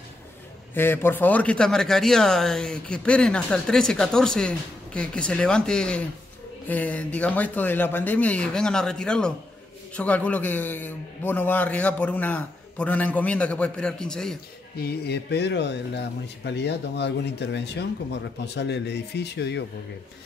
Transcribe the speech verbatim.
Eh, por favor, que esta mercadería, eh, que esperen hasta el trece, catorce, que, que se levante, eh, digamos, esto de la pandemia y vengan a retirarlo. Yo calculo que vos no vas a arriesgar por una, por una encomienda que puede esperar quince días. Y eh, Pedro, ¿la municipalidad ha tomado alguna intervención como responsable del edificio? Digo, porque